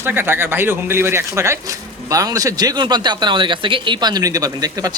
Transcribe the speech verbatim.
টাকা, ঢাকার বাইরে হোম ডেলিভারি একশো টাকায়। বাংলাদেশের যে কোনো প্রান্তে আপনারা আমাদের কাছ থেকে এই পাঞ্জাবি নিতে পারবেন। দেখতে পাচ্ছেন